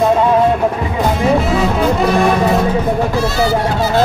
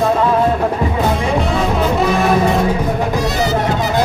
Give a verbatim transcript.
जा रहा है, बच्चे के आगे जा रहा है।